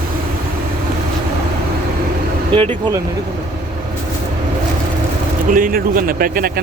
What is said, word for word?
এটি খোলেন, এটি খোলেন, এগুলো এনে ঢুকেন না, ব্যাগ